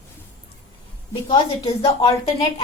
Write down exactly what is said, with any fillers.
because it is the alternate